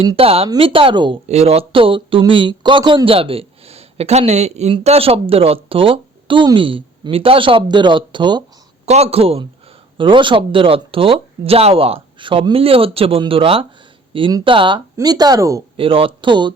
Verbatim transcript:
ইন্তা মিতারো এর অর্থ তুমি কখন যাবে। এখানে ইন্তা শব্দের অর্থ তুমি, মিতা শব্দের অর্থ কখন, রো শব্দের অর্থ যাওয়া। সব মিলিয়ে হচ্ছে বন্ধুরা ইন্তা মিতারো এর অর্থ